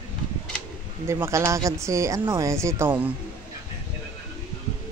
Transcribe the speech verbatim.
Hindi makalakad si ano eh, si Tom.